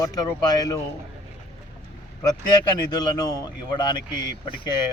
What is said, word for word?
కోట్ల రూపాయలు ప్రత్యేక నిధులను ఇవ్వడానికి ఇప్పటికే